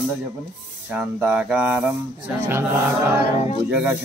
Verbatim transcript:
చెప్పండి శాంతాకారం భుజగ